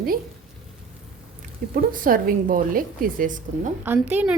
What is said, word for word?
ఇప్పుడు సర్వింగ్ బౌల్లోకి తీసేసుకుందాం. అంతేనండి.